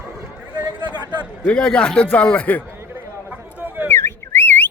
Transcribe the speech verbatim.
हे काय गाठत चाललाय